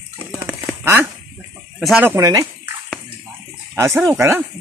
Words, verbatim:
Ha? Nasarok mo na na? Ah, sarok ka lang.